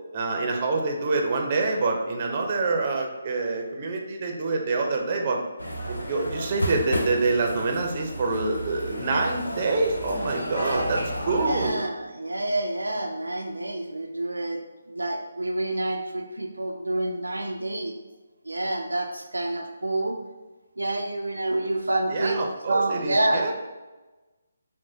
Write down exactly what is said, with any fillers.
Uh, in a house they do it one day, but in another uh, uh, community they do it the other day. But you, you say that the, the, the Las Novenas is for uh, nine days? Oh my God, that's cool. Yeah, yeah, yeah, yeah. Nine days. We do it like we reunite with people during nine days. Yeah, that's kind of cool. Yeah, you're in a real family. Yeah, of course So it is. yeah, Yeah.